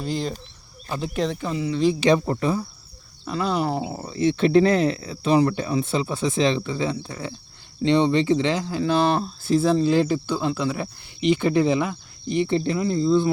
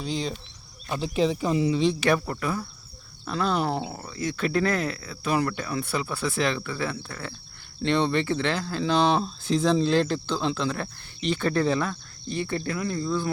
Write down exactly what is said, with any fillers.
We ಅದಕ್ಕೆ ಅದಕ್ಕೆ ಒಂದು ವೀಕ್ ಗ್ಯಾಪ್ ಕೊಟ್ಟು ನಾನು ಈ ಕಡ್ಡಿನೇ ತೊಗೊಂಡ್ಬಿಟ್ಟೆ, ಒಂದು ಸ್ವಲ್ಪ ಸಸಿ ಆಗುತ್ತದೆ ಅಂಥೇಳಿ. ನೀವು ಬೇಕಿದ್ದರೆ ಇನ್ನೂ ಸೀಸನ್ ಲೇಟ್ ಇತ್ತು ಅಂತಂದರೆ ಈ ಕಡ್ಡಿದೆಯಲ್ಲ, ಈ ಕಡ್ಡಿನ ನೀವು ಯೂಸ್